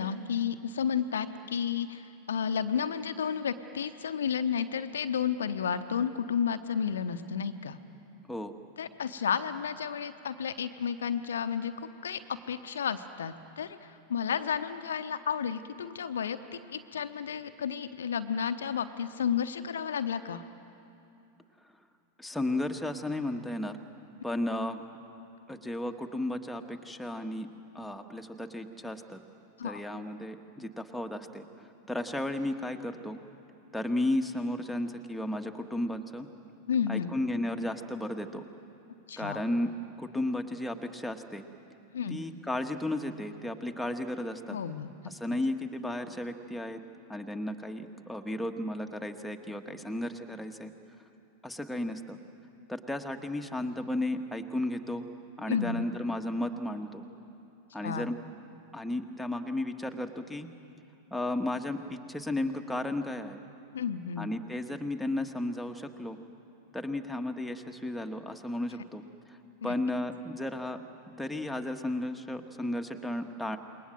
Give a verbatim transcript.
ना, की असं म्हणतात, की अ, लग्न म्हणजे दोन व्यक्तीचं मिलन नाही, तर ते दोन परिवार, दोन कुटुंबाचं मिलन असतं, नाही का? हो. तर अशा लग्नाच्या वेळेस आपल्या एकमेकांच्या म्हणजे खूप काही अपेक्षा असतात. तर मला जाणून घ्यायला आवडेल, की तुमच्या वैयक्तिक इच्छांमध्ये कधी लग्नाच्या बाबतीत संघर्ष करावा लागला का? संघर्ष असं नाही म्हणता येणार. पण अ, जेव्हा कुटुंबाच्या अपेक्षा आणि अ, आपल्या स्वतःच्या इच्छा असतात, तर हां. यामध्ये जी तफावत असते, तर अशा वेळी मी काय करतो, तर मी समोरच्यांचं किंवा माझ्या कुटुंबाचं हं, हं. ऐकून घेण्यावर जास्त भर देतो. अच्छा. कारण कुटुंबाची जी अपेक्षा असते, हं. ती काळजीतूनच येते. ते आपली काळजी करत असतात. हो, असं नक्कीच. नाहीये की ते बाहेरच्या व्यक्ती आहेत आणि त्यांना काही अ, विरोध मला करायचा आहे किंवा काही संघर्ष करायचा आहे, असं काही नसतं. तर त्यासाठी मी शांतपणे ऐकून घेतो आणि हं. त्यानंतर माझं मत मांडतो. आणि जर छान. आणि त्यामागे मी विचार करतो की अ, माझ्या इच्छेचं नेमकं कारण काय आहे? हं, हं. आणि ते जर मी त्यांना समजावू शकलो, तर मी त्यामध्ये यशस्वी झालो असं म्हणू शकतो. पण अ, नक्कीच. जर हा तरी हा जर संघर्ष संघर्ष टळ टाळ